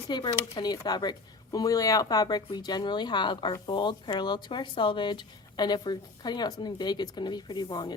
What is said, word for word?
paper, we're pretending it's fabric. When we lay out fabric, we generally have our fold parallel to our selvage, and if we're cutting out something big, it's going to be pretty long